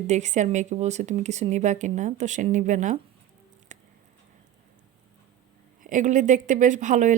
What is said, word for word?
দেখছি আর মেয়েকে বলছে তুমি কিছু নিবা কিনা, তো সে নিবে না। এগুলি দেখতে বেশ ভালোই